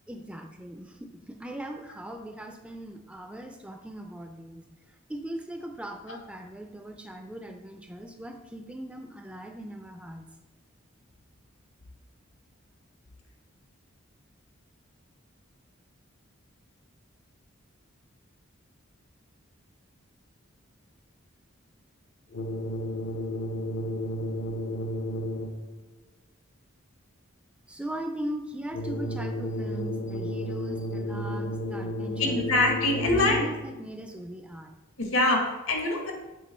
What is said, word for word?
Exactly. I love how we have spent hours talking about these. It feels like a proper farewell to our childhood adventures while keeping them alive in our hearts. So I think here's to our childhood films, the heroes, the laughs, the adventures, Exactly. And the my, moments that made us who we are. yeah, and you know,